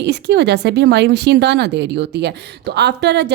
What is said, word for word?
इसकी वजह से भी हमारी मशीन दाना दे रही होती है। तो आफ्टर